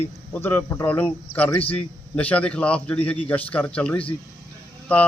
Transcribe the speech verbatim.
ਉਧਰ ਪੈਟਰੋਲਿੰਗ ਕਰ ਰਹੀ ਸੀ, ਨਸ਼ਿਆਂ ਦੇ ਖਿਲਾਫ ਜਿਹੜੀ ਹੈਗੀ ਗਸ਼ਤ ਕਰ ਚੱਲ ਰਹੀ ਸੀ। ਤਾਂ